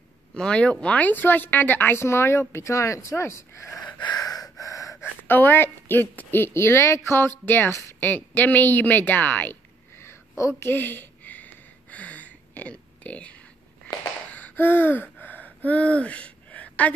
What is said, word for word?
Mario, why you swish at the ice, Mario? Because swish. Alright, you, you, you let it cause death, and that means you may die. Okay. And there. Oh, oh.